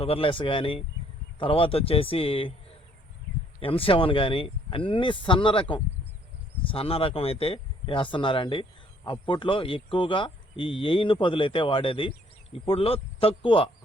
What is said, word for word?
Sugarless కానీ, తర్వాత వచ్చేసి ఎం సెవెన్ కానీ అన్నీ సన్న రకం సన్న రకం అయితే వేస్తున్నారండి. అప్పట్లో ఎక్కువగా ఈ ఎయిన్ పదులు అయితే వాడేది, ఇప్పుడులో తక్కువ